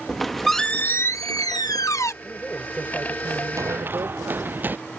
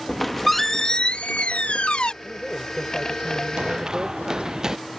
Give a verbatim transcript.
Just like a